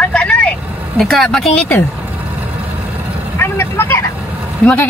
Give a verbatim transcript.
Kat mana eh? Dekat parking kereta. Anu nak pergi makan tak? Pergi makan